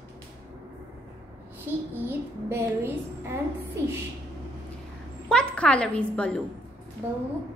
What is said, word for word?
He eats berries and fish. What color is Baloo? Baloo